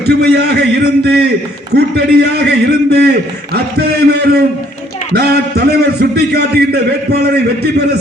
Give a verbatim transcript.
ஒற்றுமையாக இருந்து கூட்டணியாக இருந்து அத்தனை பேரும் நான் தலைவர் சுட்டிக்காட்டுகின்ற வேட்பாளரை வெற்றி பெற